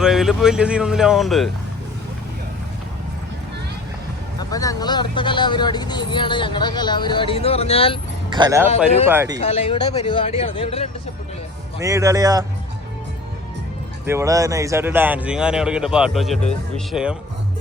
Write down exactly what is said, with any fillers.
ഡ്രൈവിലിപ്പോൾ വലിയ സീനൊന്നും ആവുന്നുണ്ട്. അപ്പൊ ഞങ്ങള് അടുത്ത കലാപരിപാടിക്ക് നീതിയാണ്. ഞങ്ങളുടെ കലാപരിപാടി എന്ന് പറഞ്ഞാൽ കലാപരിപാടി കലയുടെ പരിപാടിയാണ്. ഇവിടെ രണ്ട് സ്റ്റെപ്പുകള് നീ ഇടളിയാ. ഇവിടെ നൈസായിട്ട് ഡാൻസിങ് ആനയോടെ കിട്ടും പാട്ട് വെച്ചിട്ട്. വിഷയം